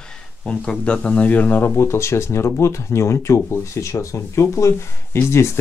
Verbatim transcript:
Он когда-то, наверное, работал, сейчас не работает. Не, он теплый. Сейчас он теплый. И здесь